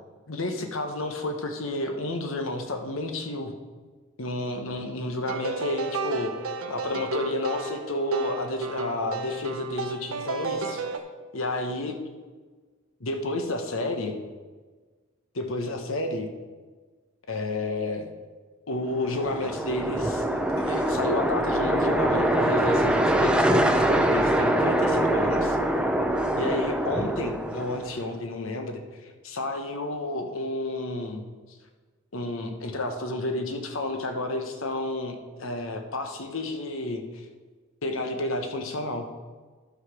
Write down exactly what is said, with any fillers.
Nesse caso não foi porque um dos irmãos tá, mentiu em um, num, num julgamento e aí, tipo, a promotoria não aceitou a, def, a defesa deles utilizando isso. E aí, depois da série, depois da série, é, o julgamento deles saiu a conta já do julgamento deles trinta e cinco anos. E aí, ontem, ou antes de ontem, não lembro, saiu um, um, entre aspas, um veredito falando que agora eles estão é, passíveis de pegar liberdade condicional.